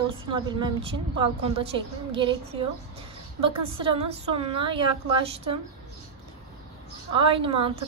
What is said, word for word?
sunabilmem için balkonda çekmem gerekiyor. Bakın sıranın sonuna yaklaştım. Aynı mantık